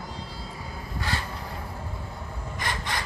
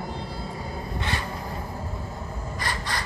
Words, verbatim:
(no speech)